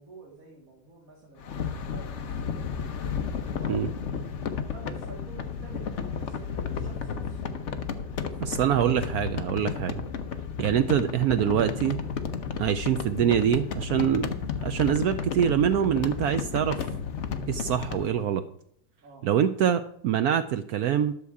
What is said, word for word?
موضوع زي موضوع مثلا بس انا هقول لك حاجه هقول لك حاجه يعني انت احنا دلوقتي عايشين في الدنيا دي عشان عشان اسباب كتيره، منهم ان انت عايز تعرف ايه الصح وايه الغلط. اه لو انت منعت الكلام